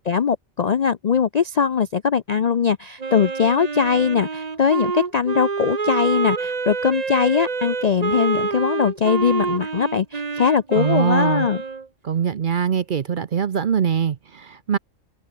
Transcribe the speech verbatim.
cả một cỡ là nguyên một cái sân là sẽ có bàn ăn luôn nha. Từ cháo chay nè, tới những cái canh rau củ chay nè, rồi cơm chay á, ăn kèm theo những cái món đồ chay riêng mặn mặn á bạn, khá là cuốn luôn Ờ, á. công nhận nha, nghe kể thôi đã thấy hấp dẫn rồi nè. Mà